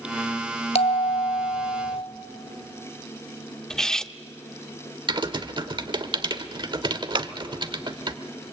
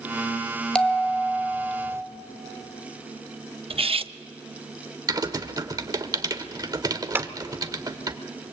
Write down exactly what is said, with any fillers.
(no speech)